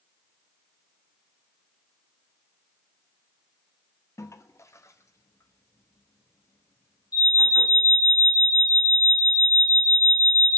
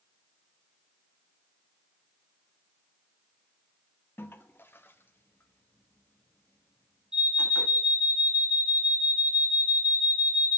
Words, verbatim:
(no speech)